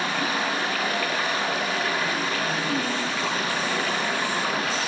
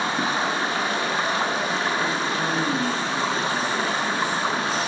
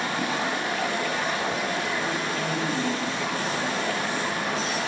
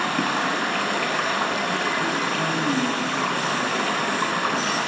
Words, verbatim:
(no speech)